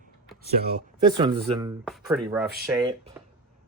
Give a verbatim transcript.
So this one's in pretty rough shape.